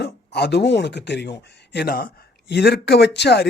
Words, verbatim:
அதுவும் உனக்கு தெரியும். ஏன்னா இதற்கு வச்ச அறிவு